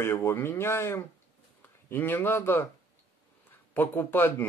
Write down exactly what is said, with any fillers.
его меняем. И не надо покупать